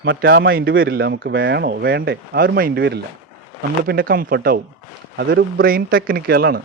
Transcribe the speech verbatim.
മറ്റേ ആ മൈൻഡ് വരില്ല, നമുക്ക് വേണോ വേണ്ടേ ആ ഒരു മൈൻഡ് വരില്ല, നമ്മൾ പിന്നെ കംഫർട്ടാവും. അതൊരു ബ്രെയിൻ ടെക്നിക്കുകളാണ്.